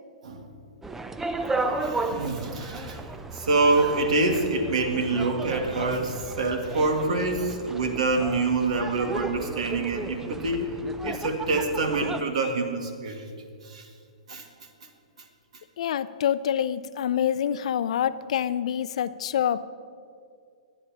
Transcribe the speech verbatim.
So it is, it made me look at her self-portraits with a new level of understanding and empathy. It's a testament to the human spirit. Yeah, totally. It's amazing how art can be such a